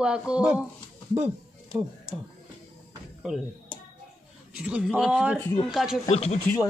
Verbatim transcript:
Aku. अरे चीज़ का video चीज़ का चीज़ का